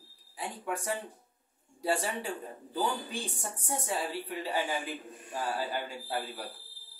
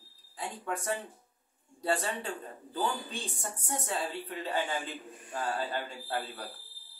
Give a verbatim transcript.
any person doesn't don't be success every field and every uh, every every work.